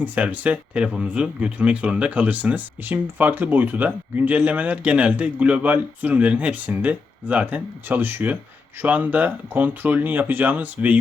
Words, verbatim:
servise telefonunuzu götürmek zorunda kalırsınız. İşin bir farklı boyutu da güncellemeler genelde global sürümlerin hepsinde zaten çalışıyor. Şu anda kontrolünü yapacağımız ve